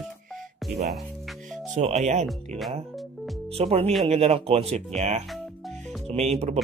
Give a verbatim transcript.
Diba? So, ayan. Diba? So, for me, ang ganda ng concept niya. So, may improve